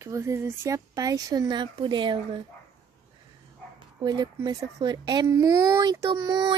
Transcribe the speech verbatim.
que vocês vão se apaixonar por ela. Olha como essa flor é muito, muito